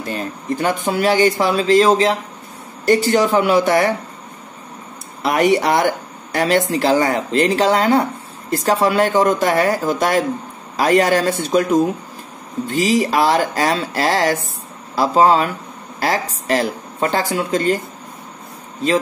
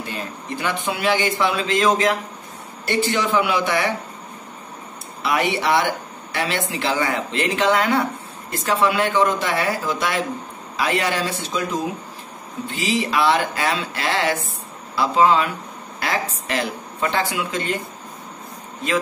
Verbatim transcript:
हैं। इतना तो समझ आ गया इस फार्मूले पे, ये हो गया। एक चीज और फार्मूला होता है, आई आर एम एस निकालना है आपको, ये निकालना है ना। इसका फार्मूला एक और होता है होता है I R M S equal to we R M S upon x L. फटाक से नोट करिए,